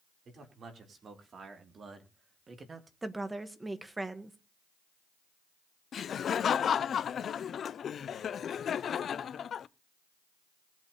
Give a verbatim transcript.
They talked much of smoke, fire, and blood, but he could not... The brothers make friends.